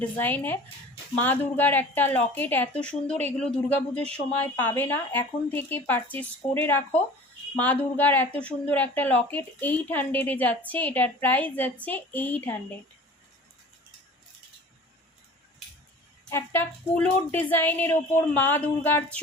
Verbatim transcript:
design है মা দুর্গার একটা লকেট এত সুন্দর এগুলো দুর্গাপূজার সময় পাবে না এখন থেকে পারচেজ করে রাখো মা দুর্গার এত সুন্দর একটা লকেট এইট হান্ড্রেডে যাচ্ছে এটার প্রাইস যাচ্ছে এইট হান্ড্রেড একটা কুলোর ডিজাইনের ওপর মা দুর্গার